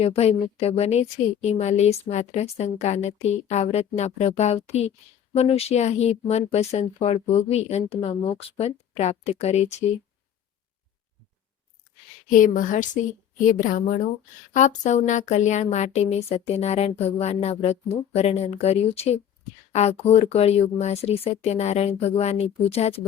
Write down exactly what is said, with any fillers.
ભયમુક્ત બને છે એમાં લેશ માત્ર શંકા નથી। આ વ્રતના પ્રભાવથી મનુષ્ય અહીં મનપસંદ ફળ ભોગવી અંતમાં મોક્ષ પદ પ્રાપ્ત કરે છે। હે મહર્ષિ, હે બ્રાહ્મણો, આપ સૌના કલ્યાણ માટે મેં સત્યનારાયણ ભગવાનના વ્રતનું વર્ણન કર્યું છે। આ ઘોર કળયુગમાં શ્રી સત્યનારાયણ ભગવાનની પૂજા જ